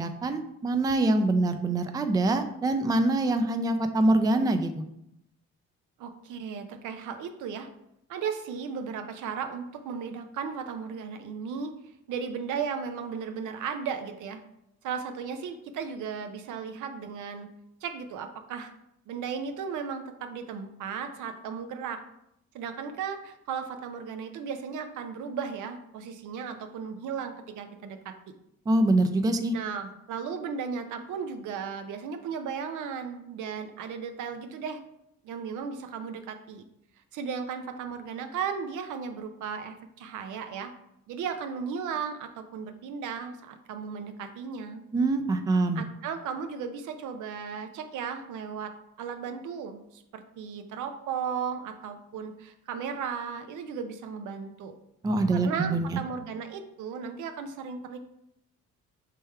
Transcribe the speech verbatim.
membedakan mana yang benar-benar ada dan mana yang hanya fatamorgana gitu? Oke, terkait hal itu ya, ada sih beberapa cara untuk membedakan fata morgana ini dari benda yang memang benar-benar ada gitu ya. Salah satunya sih kita juga bisa lihat dengan cek gitu apakah benda ini tuh memang tetap di tempat saat kamu gerak. Sedangkan kan kalau fata morgana itu biasanya akan berubah ya posisinya ataupun menghilang ketika kita dekati. Oh, benar juga sih. Nah, lalu benda nyata pun juga biasanya punya bayangan dan ada detail gitu deh yang memang bisa kamu dekati. Sedangkan fata morgana kan dia hanya berupa efek cahaya ya. Jadi akan menghilang ataupun berpindah saat kamu mendekatinya. Hmm, paham. Atau kamu juga bisa coba cek ya lewat alat bantu seperti teropong ataupun kamera, itu juga bisa ngebantu. Oh, ada alat Karena bantunya. fata morgana itu nanti akan sering terlihat